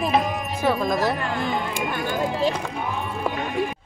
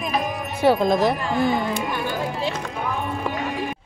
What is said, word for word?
ചുവക്കുള്ളത്